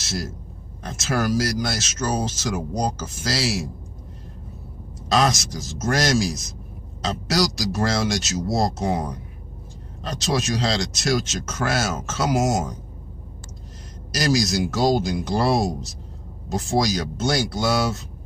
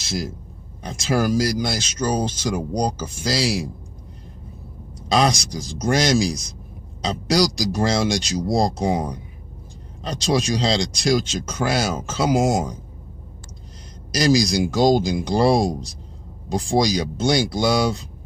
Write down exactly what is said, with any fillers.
shit. I turned midnight strolls to the Walk of Fame. Oscars, Grammys. I built the ground that you walk on. I taught you how to tilt your crown. Come on. Emmys and Golden Globes. Before you blink, love.